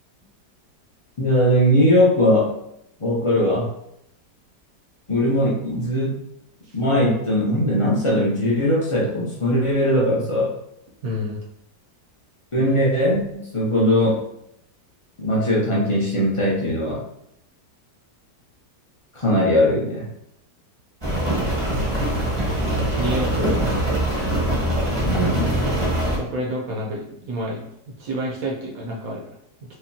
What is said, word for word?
いや、でもニューヨークはわかるわ。俺もずっと前行ったの、なんで何歳だろう？ じゅうろく 歳とか、そのレベルだからさ、うん。運命でそこの街を探検してみたいっていうのはかなりあるよね。ニューヨーク。これどうかなんか今一番行きたいっていうかなんかある。